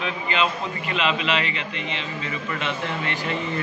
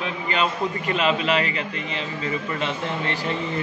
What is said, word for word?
या खुद खिला पिला के कहते हैं ये मेरे ऊपर डालते हैं हमेशा ही।